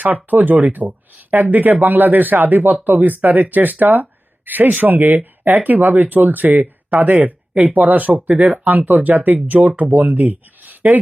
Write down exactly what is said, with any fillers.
স্বার্থ জড়িত। একদিকে বাংলাদেশে আধিপত্য বিস্তারের চেষ্টা, সেই সঙ্গে একইভাবে চলছে তাদের এই পরাশক্তিদের আন্তর্জাতিক জোটবন্দি। এই